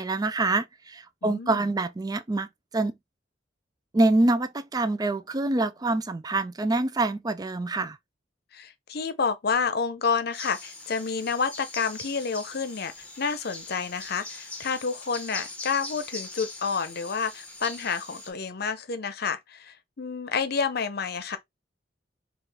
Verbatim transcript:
แล้วนะคะออืงค์กรมแบบเนี้ยมักจะเน้นนวัตกรรมเร็วขึ้นและความสัมพันธ์ก็แน่นแฟ้นกว่าเดิมค่ะ ที่บอกว่าองค์กรนะคะจะมีนวัตกรรมที่เร็วขึ้นเนี่ยน่าสนใจนะคะถ้าทุกคนน่ะกล้าพูดถึงจุดอ่อนหรือว่าปัญหาของตัวเองมากขึ้นนะคะอืมไอเดียใหม่ๆอะค่ะ